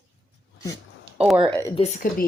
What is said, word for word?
or this could be